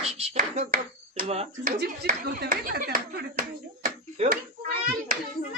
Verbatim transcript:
Cip cip gote me karte थोडे